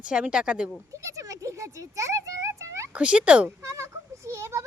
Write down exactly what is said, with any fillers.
আচ্ছা আমি টাকা দেব। ঠিক আছে মা, ঠিক আছে, চলো চলো চলো। খুশি তো? হ্যাঁ মা, খুব খুশি। এ বাবা